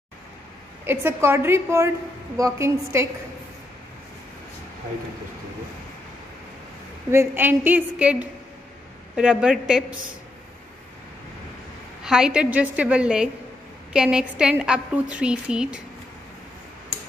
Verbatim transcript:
It's a quadrupod walking stick with anti-skid rubber tips, height adjustable leg, can extend up to three feet.